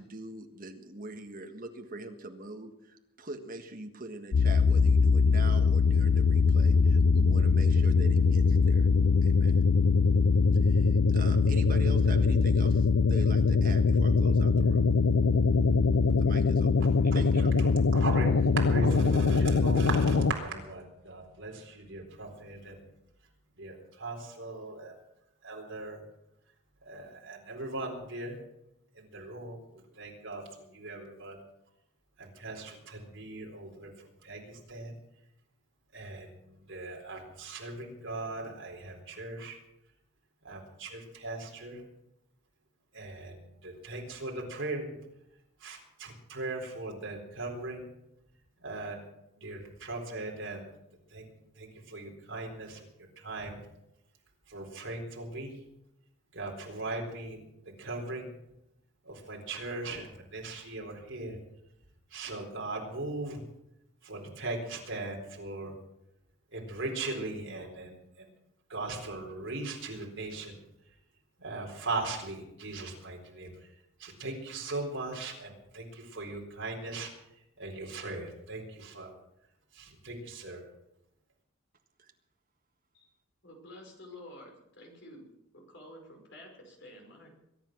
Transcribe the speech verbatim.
do the where you're looking for him to move, put make sure you put in a chat whether you do it now or during the replay. We want to make sure that it gets there. Amen. Um, anybody else have anything else they'd like to add before I close out the room? The mic is open. Thank you. Praise, praise God bless you, dear prophet, and dear apostle, and elder, uh, and everyone here in the room. Thank God for you, everyone. I'm Pastor Tanvir, all the way from Pakistan, and uh, I'm serving God. I have church. I'm a church pastor, and uh, thanks for the prayer, prayer for the covering, uh, dear prophet, and thank, thank you for your kindness and your time for praying for me. God provide me the covering of my church and ministry over here. So God move for the Pakistan for it richly and, and, and gospel reach to the nation uh, fastly in Jesus' mighty name. So thank you so much, and thank you for your kindness and your prayer. Thank you, Father. Thank you, sir. Well, bless the Lord. Thank you for calling from Pakistan. My